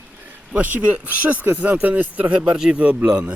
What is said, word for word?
Właściwie wszystko, co tam ten jest trochę bardziej wyoblone.